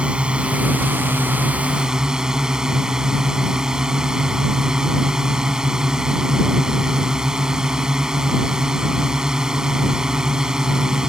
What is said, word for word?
(no speech)